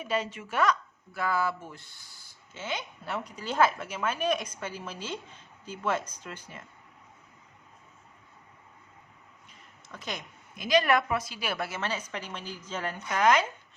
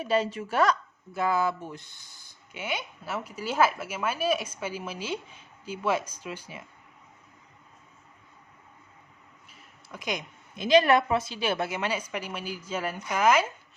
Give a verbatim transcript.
dan juga gabus. Okey, now kita lihat bagaimana eksperimen ni dibuat seterusnya. Okey, ini adalah prosedur bagaimana eksperimen ini dijalankan.